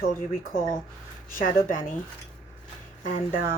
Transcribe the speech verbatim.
told you we call Shadow Benny. And um,